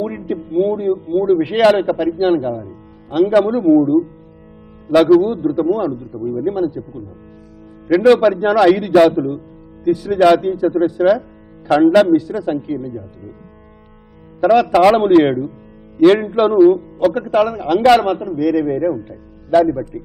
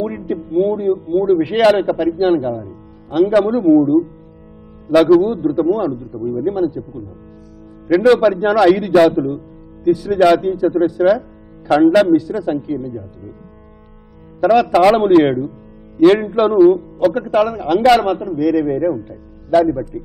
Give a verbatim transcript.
మూడింటి మూడు మూడు విషయాల యొక్క పరిజ్ఞానం కావాలి. అంగములు మూడు, లఘువు, ధృతము, అనుధృతము, ఇవన్నీ మనం చెప్పుకున్నాం. రెండవ పరిజ్ఞానం ఐదు జాతులు, తిస్ర జాతి, చతురస్ర, ఖండ, మిశ్ర, సంకీర్ణ జాతులు. తర్వాత తాళములు ఏడు, ఏడింట్లోనూ ఒక్కొక్క తాళానికి అంగాలు మాత్రం వేరే వేరే ఉంటాయి దాన్ని బట్టి.